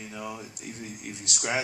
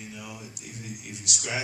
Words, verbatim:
You know, if you, if you scratch